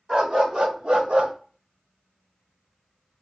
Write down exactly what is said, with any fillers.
(no speech)